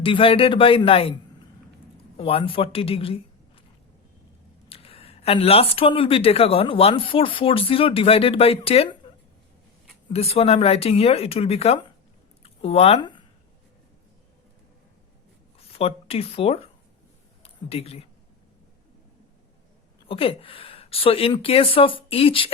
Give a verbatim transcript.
divided by nine, one hundred forty degree. And last one will be decagon, one thousand four hundred forty divided by ten. This one I'm writing here, it will become one hundred forty-four degree. Okay, so in case of each